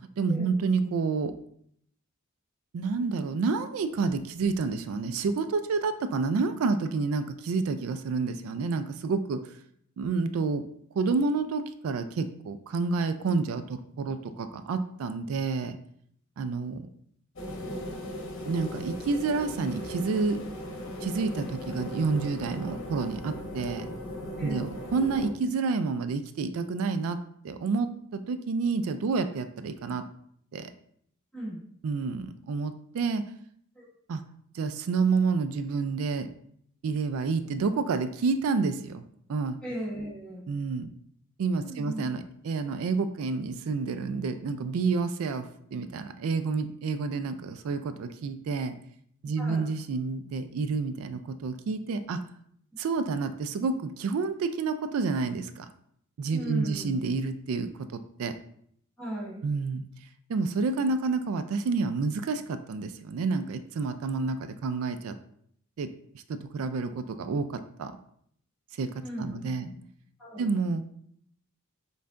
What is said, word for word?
あ、でもほんとにこう、なんだろう、何かで気づいたんでしょうね。仕事中だったかな、なんかの時になんか気づいた気がするんですよね。なんかすごく、うんと、子供の時から結構考え込んじゃうところとかがあったんで、あの、なんか生きづらさに気づ気づいた時がよんじゅう代の頃にあって、で、ええ、こんな生きづらいままで生きていたくないなって思った時に、じゃあどうやってやったらいいかなって、うん。うん、思って、あ、じゃあ素のままの自分でいればいいってどこかで聞いたんですよ。うん。ええええええ。うん。今すいません、あの、え、あの、英語圏に住んでるんで、なんか be yourself ってみたいな、英語み英語でなんかそういうことを聞いて、自分自はい。身でいるみたいなことを聞いて、あ、そうだなってすごく基本的なことじゃないですか。自う分自身ん。でいるっていうことって。はい。うん。でもそれがなかなか私には難しかったんですよね。なんかいつも頭の中で考えちゃって、人と比べることが多かった生活なのうん。で。であ、も